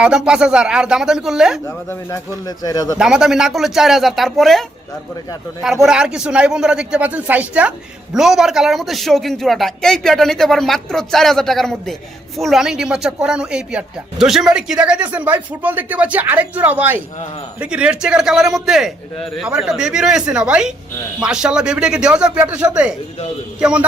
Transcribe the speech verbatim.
দাম পাঁচ হাজার আর দামাদামি করলে দামাদামি না করলে চার হাজার দামাদামি না করলে চার হাজার তারপরে তারপরে কার্টুন তারপরে আর কিছু নাই বন্ধুরা দেখতে পাচ্ছেন সাইজটা ব্লু বার কালারের মধ্যে শৌকিং জোড়াটা এই পেয়ারটা নিতে পারেন মাত্র চার হাজার টাকার মধ্যে ফুল রানিং ডিম বাচ্চা করানো এই পেয়ারটা জসিম ভাই কি দেখাইতেছেন ভাই ফুটবল দেখতে পাচ্ছি আরেক জোড়া ভাই এটা কি রেড চেকার কালারের মধ্যে আবার একটা বেবি রয়েছে না ভাই মাশাআল্লাহ বেবিটাকে দেওয়া যায় পেয়ারটার সাথে কেমন